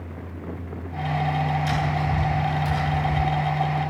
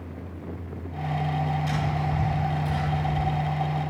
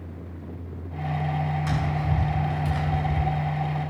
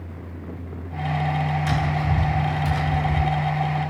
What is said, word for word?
(no speech)